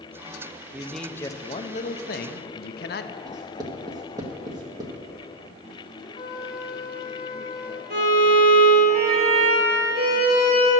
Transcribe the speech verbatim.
You need just one little thing, and you cannot.